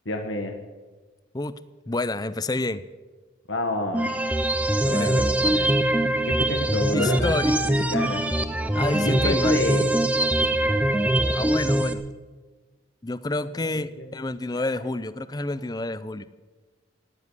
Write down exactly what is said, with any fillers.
Dios mío. Uh, buena, empecé bien. Vamos. Bueno, tengo que poner. Es que escuché ese sonido de República Historia. Dominicana. Ay, ¿De siempre qué hay país? país. Ah, bueno, bueno. Yo creo que el veintinueve de julio, creo que es el veintinueve de julio.